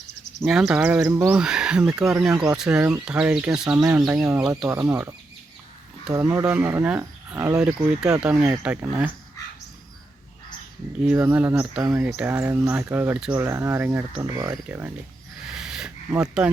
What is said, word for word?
ഞാൻ താഴെ വരുമ്പോൾ മിക്കവാറും ഞാൻ കുറച്ച് നേരം താഴെ ഇരിക്കാൻ സമയമുണ്ടെങ്കിൽ ആളെ തുറന്നു വിടും. തുറന്നു വിടുകയെന്ന് പറഞ്ഞാൽ ആളൊരു കുഴിക്കകത്താണ് ഞാൻ ഇട്ടേക്കുന്നത്. ജീവനെല്ലാം നിർത്താൻ വേണ്ടിയിട്ട്, ആരെയും നായ്ക്കൾ കടിച്ചു കൊള്ളാനോ ആരെങ്കിലും എടുത്തുകൊണ്ട് പോകാതിരിക്കാൻ വേണ്ടി. മൊത്തം